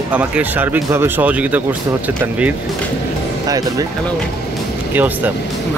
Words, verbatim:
আমাকে সার্বিকভাবে সহযোগিতা করতে হচ্ছে তানভীর। হাই তানভীর, হ্যালো, কি অবস্থা?